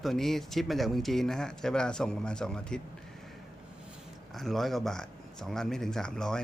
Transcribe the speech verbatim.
ตัวนี้ชิปมาจากเมืองจีนนะฮะใช้เวลาส่งประมาณสองอาทิตย์อันร้อยกว่าบาทสองอันไม่ถึงสามร้อย